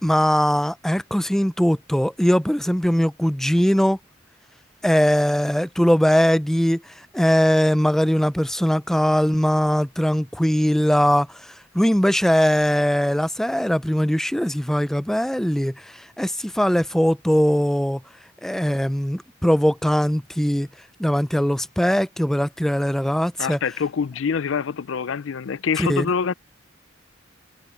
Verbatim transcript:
Ma è così in tutto. Io, per esempio, mio cugino, eh, tu lo vedi, è magari una persona calma, tranquilla. Lui invece la sera, prima di uscire, si fa i capelli e si fa le foto ehm, provocanti davanti allo specchio per attirare le Ma ragazze. aspetta, tuo cugino si fa le foto provocanti? non- Che foto Sì. provocanti?